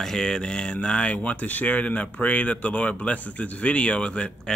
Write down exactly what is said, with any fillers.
ahead, and I want to share it, and I pray that the Lord blesses this video as it